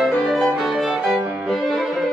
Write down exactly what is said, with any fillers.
(no speech)